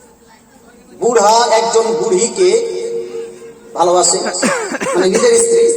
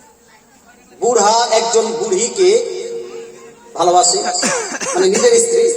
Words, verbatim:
বুড়া একজন বুড়িকে ভালোবাসে, মানে নিজের স্ত্রী